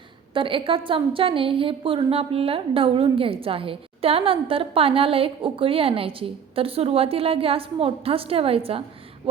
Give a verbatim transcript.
तर एका चमच्याने हे पूर्ण आपल्याला ढवळून घ्यायचं आहे. त्यानंतर पाण्याला एक उकळी आणायची. तर सुरुवातीला गॅस मोठाच ठेवायचा